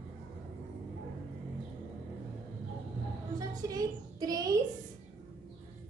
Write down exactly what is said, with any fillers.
Eu já tirei três